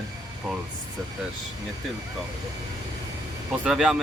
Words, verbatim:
w Polsce też, nie tylko. Pozdrawiamy.